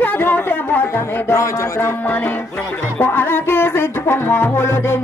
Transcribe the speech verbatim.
Brahmani, or I guess it for more holiday.